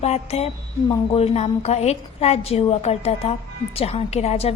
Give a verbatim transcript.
बात है, मंगोल नाम का एक राज्य हुआ करता था, जहाँ के राजा